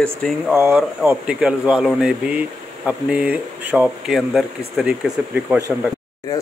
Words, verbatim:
testing और opticals वालों ने भी अपनी शॉप के अंदर किस तरीके से प्रिकॉशन रखा